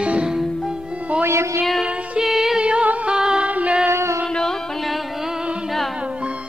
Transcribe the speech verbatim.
Oh, you can't see your heart.